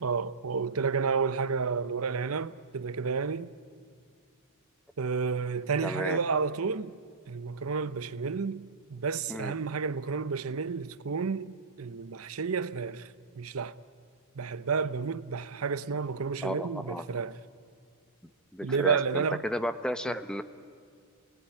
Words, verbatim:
اه وقلت لك انا اول حاجه الورق العنب كده كده يعني. آه، تاني حاجه تمام. بقى على طول المكرونه البشاميل. بس مم. اهم حاجه المكرونه البشاميل تكون المحشيه فراخ مش لحم. بحبها بموت بحاجه اسمها مكرونه بشاميل اه، بالفراخ. ليه بقى؟ بالفراخ لان ده انت انا كده بقى بتعشق